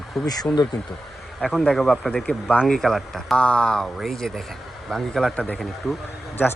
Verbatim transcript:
খুবই সুন্দর কিন্তু। এখন দেখাবো আপনাদেরকে বাঙ্গি কালারটা। আও এই যে দেখেন বাঙ্গি কালারটা দেখেন একটু, জাস্ট